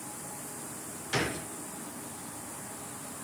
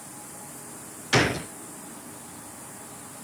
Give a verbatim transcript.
(no speech)